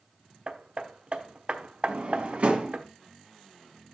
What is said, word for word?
(no speech)